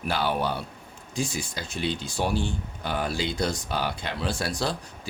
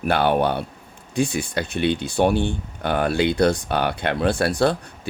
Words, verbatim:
Now uh, this is actually the Sony uh, latest uh, camera sensor. This